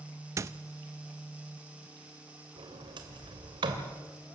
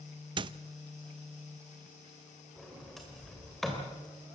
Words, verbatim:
(no speech)